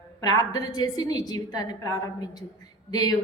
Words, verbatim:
ప్రార్థన చేసి నీ జీవితాన్ని ప్రారంభించు. దేవుడు